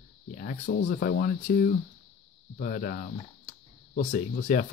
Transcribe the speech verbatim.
the axles if I wanted to, but um, we'll see. We'll see how far